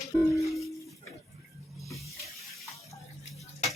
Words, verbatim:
(no speech)